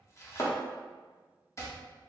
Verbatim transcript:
(no speech)